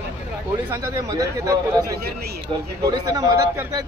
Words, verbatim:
पोलिसांचा ते मदत घेतात, पोलिसांची पोलीस त्यांना मदत करतायत